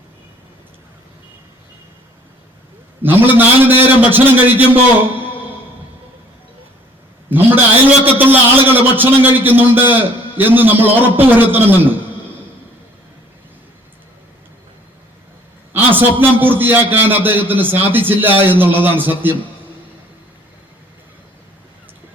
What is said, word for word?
നമ്മൾ നാല് നേരം ഭക്ഷണം കഴിക്കുമ്പോ നമ്മുടെ അയൽവക്കത്തുള്ള ആളുകൾ ഭക്ഷണം കഴിക്കുന്നുണ്ട് എന്ന് നമ്മൾ ഉറപ്പുവരുത്തണമെന്ന്. ആ സ്വപ്നം പൂർത്തിയാക്കാൻ അദ്ദേഹത്തിന് സാധിച്ചില്ല എന്നുള്ളതാണ് സത്യം.